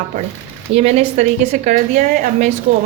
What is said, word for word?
पड़े। ये मैंने इस तरीके से कर दिया है। अब मैं इसको